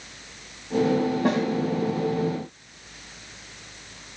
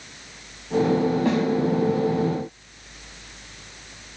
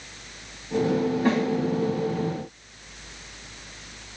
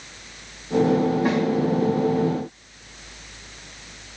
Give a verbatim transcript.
(no speech)